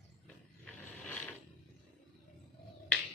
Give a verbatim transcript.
(no speech)